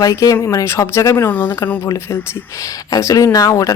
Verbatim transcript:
সবাইকে আমি মানে সব জায়গায় আমি নন্দনকানন বলে ফেলছি, অ্যাকচুয়ালি না ওটা